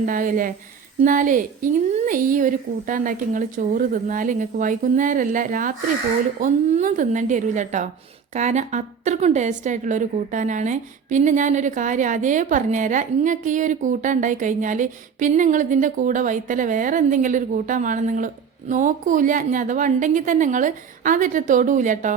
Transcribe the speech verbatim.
ഉണ്ടാകില്ലേ. എന്നാലേ ഇന്ന് ഈ ഒരു കൂട്ടാണ്ടാക്കി നിങ്ങൾ ചോറ് തിന്നാൽ നിങ്ങൾക്ക് വൈകുന്നേരമല്ല രാത്രി പോലും ഒന്നും തിന്നേണ്ടി വരില്ല കേട്ടോ. കാരണം അത്രക്കും ടേസ്റ്റായിട്ടുള്ളൊരു കൂട്ടാനാണ്. പിന്നെ ഞാനൊരു കാര്യം അതേ പറഞ്ഞുതരാം, നിങ്ങൾക്ക് ഈ ഒരു കൂട്ടാൻ ഉണ്ടായി കഴിഞ്ഞാൽ പിന്നെ നിങ്ങൾ ഇതിൻ്റെ കൂടെ വൈത്തല വേറെ എന്തെങ്കിലും ഒരു കൂട്ടാൻ വേണം നിങ്ങൾ നോക്കൂല. ഇനി അഥവാ ഉണ്ടെങ്കിൽ തന്നെ നിങ്ങൾ അതിട്ട് തൊടൂല കേട്ടോ.